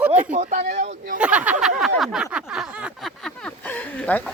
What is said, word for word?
Oh, putang ina, huwag niyo.